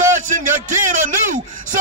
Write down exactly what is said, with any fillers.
again anew. So